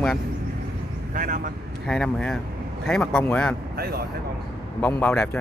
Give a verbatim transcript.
anh? Hai năm anh. Hai năm rồi ha. Thấy mặt bông rồi anh? Thấy rồi, thấy bông. Bông bao đẹp cho anh.